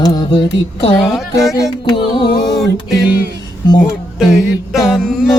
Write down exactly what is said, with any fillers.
അവധി കാക്കകൻ കൂട്ടിൽ മുട്ടയിട്ടന്ന്